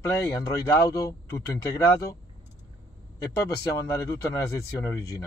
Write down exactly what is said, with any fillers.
Play, Android Auto, tutto integrato, e poi possiamo andare tutto nella sezione originale.